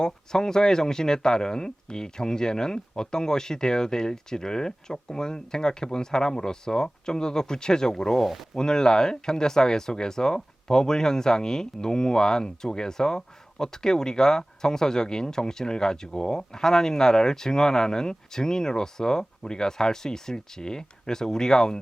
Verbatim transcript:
성서의 정신에 따른 이 경제는 어떤 것이 되어야 될지를 조금은 생각해 본 사람으로서 좀 더 더 구체적으로 오늘날 현대사회 속에서 버블 현상이 농후한 속에서 어떻게 우리가 성서적인 정신을 가지고 하나님 나라를 증언하는 증인으로서 우리가 살 수 있을지, 그래서 우리 가운데